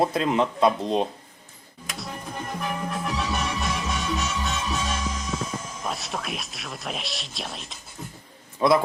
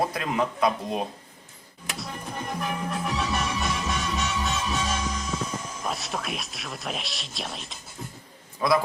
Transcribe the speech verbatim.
Смотрим на табло. Вот что крест животворящий делает. Вот так.